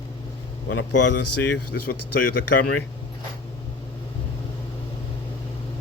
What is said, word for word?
Wanna pause and see if this was the Toyota Camry?